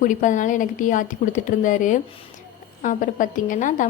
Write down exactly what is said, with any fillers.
பிடிப்பதனால எனக்கு டீ ஆற்றி கொடுத்துட்ருந்தாரு. அப்புறம் பார்த்திங்கன்னா